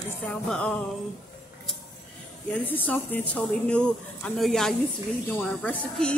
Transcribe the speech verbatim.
Sound, but um yeah, this is something totally new. I know y'all used to me doing recipes.